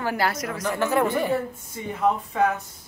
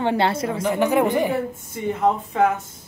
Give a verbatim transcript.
natural. No, no creo, sí. You can see how fast